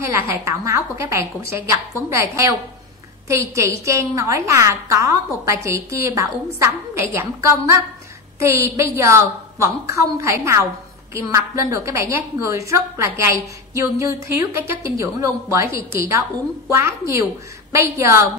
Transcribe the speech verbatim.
hay là hệ tạo máu của các bạn cũng sẽ gặp vấn đề theo. Thì chị Trang nói là có một bà chị kia bà uống giấm để giảm cân á, thì bây giờ vẫn không thể nào mập lên được các bạn nhé. Người rất là gầy, dường như thiếu cái chất dinh dưỡng luôn, bởi vì chị đó uống quá nhiều. Bây giờ